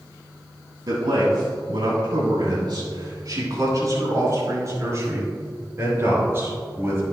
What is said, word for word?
At length, when October ends, she clutches her offspring's nursery and dies with